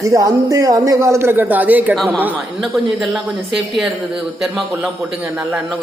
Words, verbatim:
இது அந்த அந்த காலத்துல கட்ட அதே கட்டமா இன்னும் கொஞ்சம் இதெல்லாம் கொஞ்சம் சேஃப்டியா இருந்தது. தெர்மாக்கோல்லாம் போட்டுங்க நல்லா இன்னும்